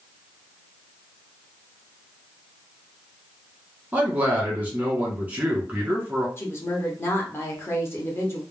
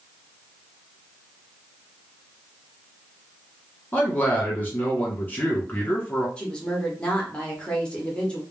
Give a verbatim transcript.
I'm glad it is no one but you, Peter, for She was murdered not by a crazed individual.